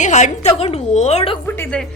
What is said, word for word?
ಹಣ್ಣು ತಗೊಂಡು ಓಡೋಗ್ಬಿಟ್ಟಿದೆ.